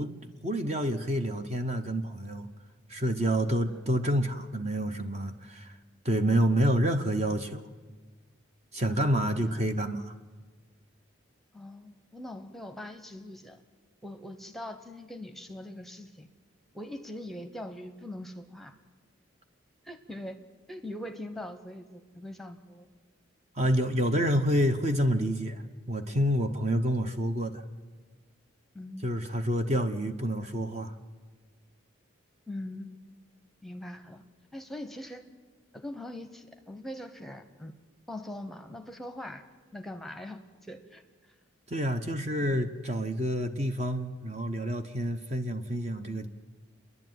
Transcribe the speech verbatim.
狐狸调也可以聊天呐、跟朋友社交都都正常的，没有什么，对，没有没有任何要求，想干嘛就可以干嘛。哦，我脑子被我爸一直误解了。我我直到今天跟你说这个事情，我一直以为钓鱼不能说话，因为鱼会听到，所以就不会上钩。啊，有有的人会会这么理解，我听我朋友跟我说过的，就嗯是他说钓鱼不能说话。嗯，明白了。哎，所以其实呃跟朋友一起，无非就是嗯放松嘛，那不说话，那干嘛呀？这对呀，就是找一个地方，然后聊聊天，分享分享这个